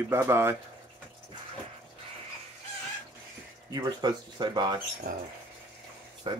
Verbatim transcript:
Bye-bye. You were supposed to say bye. Oh. Say